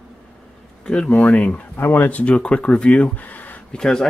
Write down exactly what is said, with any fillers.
Good morning. I wanted to do a quick review because I